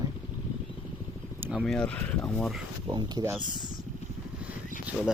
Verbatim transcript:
আমি আর আমার পঙ্খিরাজ চলে